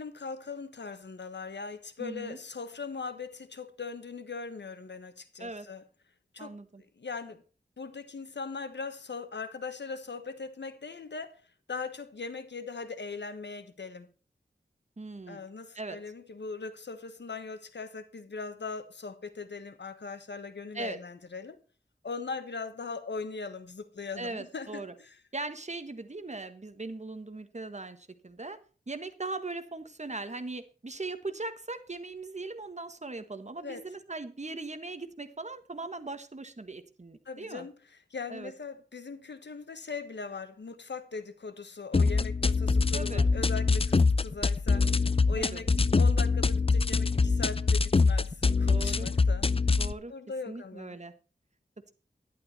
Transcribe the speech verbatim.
kalkalım tarzındalar ya. Hiç Hı böyle hı. sofra muhabbeti çok döndüğünü görmüyorum ben Evet, açıkçası. Çok anladım. yani buradaki insanlar biraz so arkadaşlarıyla sohbet etmek değil de daha çok yemek yedi, hadi eğlenmeye gidelim. Hımm. Eee, nasıl Evet. söyleyeyim ki? Bu rakı sofrasından yola çıkarsak biz biraz daha sohbet edelim, arkadaşlarla gönül Evet. eğlendirelim. Onlar biraz daha oynayalım, zıplayalım. Evet, doğru. Yani, şey gibi değil mi? Biz benim bulunduğum ülkede de aynı şekilde. Yemek daha böyle fonksiyonel. Hani, bir şey yapacaksak yemeğimizi yiyelim, ondan sonra yapalım ama bizde Evet. mesela bir yere yemeğe gitmek falan tamamen başlı başına bir etkinlik, Tabii değil mi? canım. Yani, Evet. mesela bizim kültürümüzde şey bile var, mutfak dedikodusu, o yemek masası kurulur. Tabii. Özellikle kız kızaysa o yemek Tabii. on dakikada bitecek yemek iki saatte bitmez Doğru. konuşmakta. Doğru, Burada yok kesinlikle ama. öyle. Katı